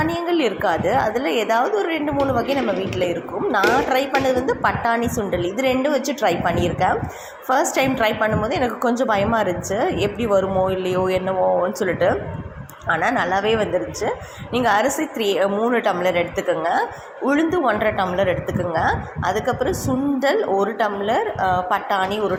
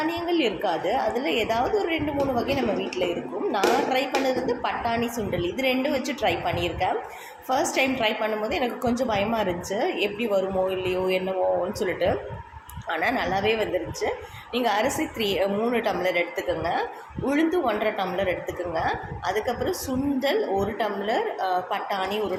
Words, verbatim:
தானியங்கள் இருக்காது. அதில் ஏதாவது ஒரு ரெண்டு மூணு வகை நம்ம வீட்டில் இருக்கும். நான் ட்ரை பண்ணது வந்து பட்டாணி சுண்டல், இது ரெண்டும் வச்சு ட்ரை பண்ணியிருக்கேன். ஃபர்ஸ்ட் டைம் ட்ரை பண்ணும்போது எனக்கு கொஞ்சம் பயமாக இருந்துச்சு, எப்படி வருமோ இல்லையோ என்னவோன்னு சொல்லிட்டு. ஆனால் நல்லாவே வந்துருந்துச்சு. நீங்கள் அரிசி த்ரீ மூணு டம்ளர் எடுத்துக்கோங்க, உளுந்து ஒன்றரை டம்ளர் எடுத்துக்கோங்க, அதுக்கப்புறம் சுண்டல் ஒரு டம்ளர், பட்டாணி ஒரு